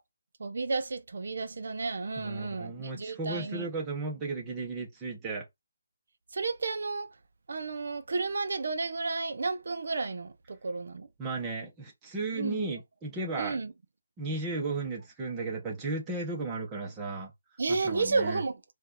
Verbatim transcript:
飛び出し飛び出しだね。うんもう、うん。で、もう遅渋滞に。刻するかと思ったけど、ギリギリ着いて。それってあの、あの、車でどれぐらい、何分ぐらいのところなの？まあね、普通うん。に行けばうん。にじゅうごふんで着くんだけど、やっぱ渋滞とかもあるからさ、ええ、朝は25分ね。も